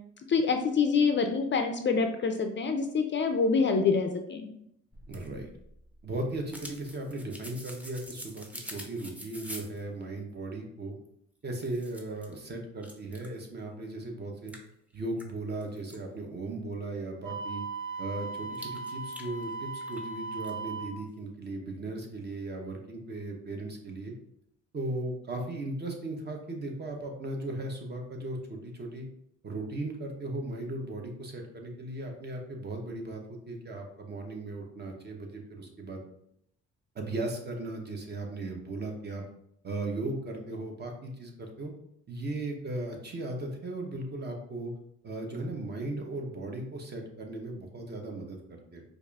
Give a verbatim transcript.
तो ऐसी चीज़ें वर्किंग पेरेंट्स पे अडॉप्ट कर सकते हैं, जिससे क्या है वो भी हेल्दी रह सकें। राइट। बहुत ही अच्छी तरीके से आपने डिफाइन कर दिया कि सुबह की छोटी रूटीन जो है माइंड बॉडी को कैसे सेट करती है। इसमें आपने जैसे बहुत से योग बोला, जैसे आपने ओम बोला, या बाकी छोटी छोटी टिप्स जो टिप्स जो दी जो आपने दे दी किन के लिए, बिगनर्स के लिए या वर्किंग पे पेरेंट्स के लिए। तो काफ़ी इंटरेस्टिंग था कि देखो आप अपना जो है सुबह का जो छोटी-छोटी रूटीन करते हो माइंड और बॉडी को सेट करने के लिए, अपने आप में बहुत बड़ी बात होती है कि आपका मॉर्निंग में उठना छह बजे, फिर उसके बाद अभ्यास करना, जैसे आपने बोला कि आप अ, योग करते हो, बाकी चीज़ करते हो। ये एक अ, अच्छी आदत है और बिल्कुल आपको अ, जो है ना माइंड और बॉडी को सेट करने में बहुत ज़्यादा मदद करते हैं।